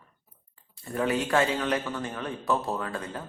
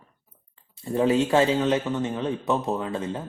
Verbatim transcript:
ഇതിലുള്ള ഈ കാര്യങ്ങളിലേക്കൊന്നും നിങ്ങൾ ഇപ്പോൾ പോവേണ്ടതില്ല.